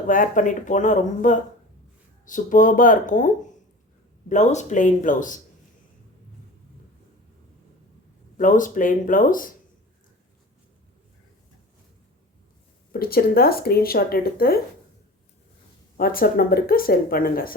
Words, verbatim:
வேர் பண்ணிட்டு போனால் ரொம்ப சூப்பர்பாக இருக்கும். Blouse plain blouse, blouse plain blouse. பிடிச்சிருந்தா ஸ்க்ரீன்ஷாட் எடுத்து வாட்ஸ்அப் நம்பருக்கு சென்ட் பண்ணுங்கள்.